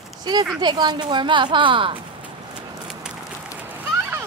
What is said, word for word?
She doesn't take long to warm up, huh?